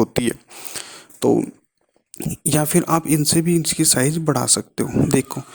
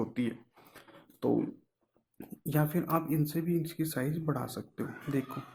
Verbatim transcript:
होती है। तो या फिर आप इनसे भी इसकी साइज़ बढ़ा सकते हो। देखो